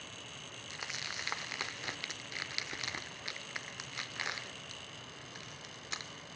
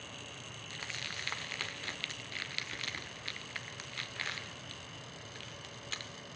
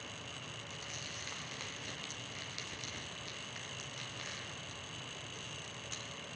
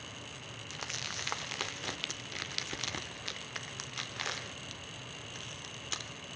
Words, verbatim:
(no speech)